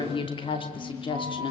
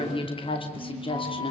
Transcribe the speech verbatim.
You to catch the suggestion